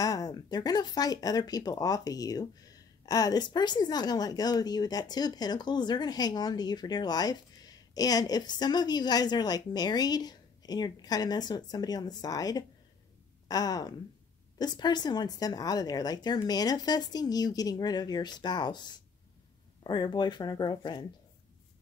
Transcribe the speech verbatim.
Um, they're going to fight other people off of you. Uh, this person's not going to let go of you. With that Two of Pentacles, they're going to hang on to you for dear life. And if some of you guys are like married and you're kind of messing with somebody on the side, um, this person wants them out of there. Like they're manifesting you getting rid of your spouse or your boyfriend or girlfriend.